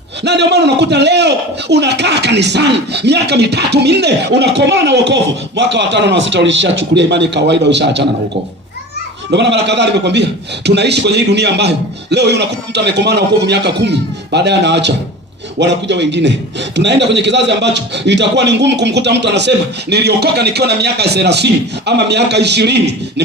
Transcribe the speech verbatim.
Na ndio maana unakuta leo unakaa kanisani miaka mitatu minne unakomaa na wokovu, mwaka wa tano na wa sita ulishachukulia imani kawaida, ulishaachana na wokovu. Ndio maana mara kadhaa nimekwambia tunaishi kwenye hii dunia ambayo leo hii unakuta mtu amekomaa na wokovu miaka kumi, baadaye anaacha. Wanakuja wengine. Tunaenda kwenye kizazi ambacho itakuwa ni ngumu kumkuta mtu anasema niliokoka nikiwa na miaka thelathini ama miaka ishirini.